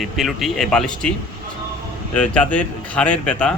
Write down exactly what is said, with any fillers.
এই পিলুটি, এই বালিশটি যাদের ঘাড়ের ব্যথা,